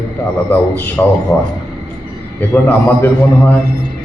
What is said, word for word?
একটা আলাদা উৎসাহ হয়। এখন আমাদের মনে হয়